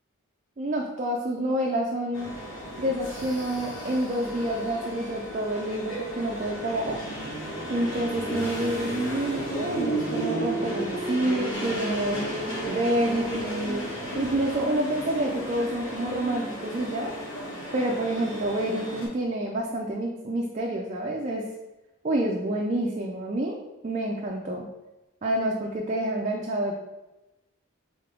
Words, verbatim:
No, todas sus novelas son de esas que uno en dos días ya se leyó todo el libro porque no puede parar. Entonces tiene libros buenos como Apocalipsis, como Verity. Incluso uno pensaría que todos son como románticos y ya, pero por ejemplo Verity tiene bastante mis- misterio, ¿sabes? Es, uy, es buenísimo. A mí me encantó. Además porque te deja enganchado